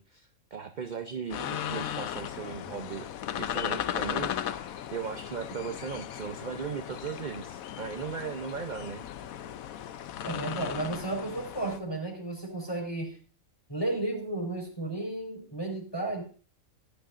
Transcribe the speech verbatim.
É, apesar de meditação ser um hobby excelente pra mim, eu acho que não é pra você não, porque senão você vai dormir todas as vezes. Aí não vai, não vai dar, né? É verdade, mas você é uma pessoa forte também, né? Que você consegue ler livro no escurinho, meditar.